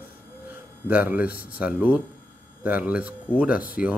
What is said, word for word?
darles salud, darles curación